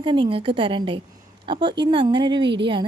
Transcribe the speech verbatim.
ഒക്കെ നിങ്ങൾക്ക് തരണ്ടേ. അപ്പോൾ ഇന്ന് അങ്ങനെ ഒരു വീഡിയോ ആണ്